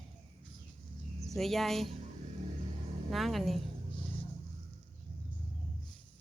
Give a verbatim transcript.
เสือใหญ่นางอันนี้